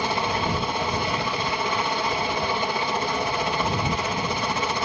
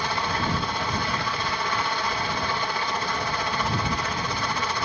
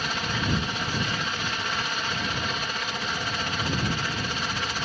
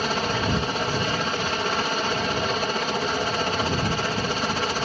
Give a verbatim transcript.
(no speech)